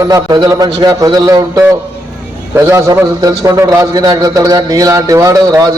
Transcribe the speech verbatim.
ప్రజల మనిషిగా ప్రజల్లో ఉంటూ ప్రజా సమస్యలు తెలుసుకుంటూ రాజకీయ నాయకులు నీలాంటి వాడు రాజు